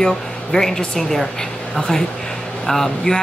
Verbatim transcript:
Very interesting there. Okay. Um, you have